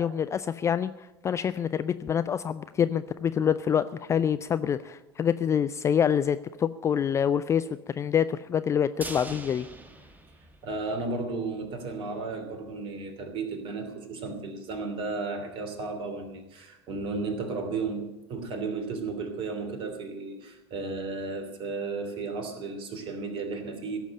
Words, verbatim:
للاسف يعني. فانا شايف ان تربيه البنات اصعب بكتير من تربيه الولاد في الوقت الحالي بسبب الحاجات السيئه اللي زي التيك توك وال- والفيس والترندات والحاجات اللي بقت تطلع جديده دي. آه، أنا برضو متفق مع رأيك برضو إن تربية البنات خصوصا في الزمن ده حكاية صعبة، وإن وإن إن أنت تربيهم وتخليهم يلتزموا بالقيم وكده في آه، في في عصر السوشيال ميديا اللي إحنا فيه.